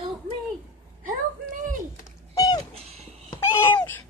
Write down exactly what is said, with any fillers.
Help me! Help me!